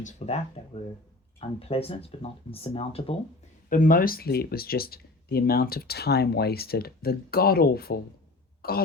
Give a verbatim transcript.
for that that were unpleasant but not insurmountable. But mostly it was just the amount of time wasted, the god-awful